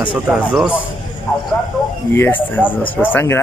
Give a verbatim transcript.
Las otras dos y estas dos, pues están grandes.